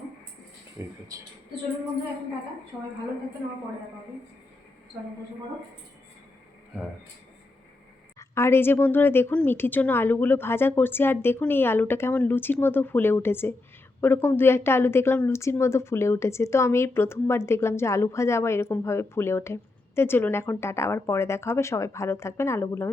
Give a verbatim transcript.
ঠিক আছে, তো চলুন বন্ধু এখন টাটা, সবাই ভালো থাকবেন, আমার পরে দেখা হবে, চলো বসে পড়ো। হ্যাঁ, আর এই যে বন্ধুরা দেখুন মিঠির জন্য আলুগুলো ভাজা করছি, আর দেখুন এই আলুটা কেমন লুচির মতো ফুলে উঠেছে। ওরকম দু একটা আলু দেখলাম লুচির মতো ফুলে উঠেছে, তো আমি এই প্রথমবার দেখলাম যে আলু ভাজা আবার এরকমভাবে ফুলে ওঠে। তো চলুন এখন টাটা, আবার পরে দেখা হবে, সবাই ভালো থাকবেন। আলুগুলো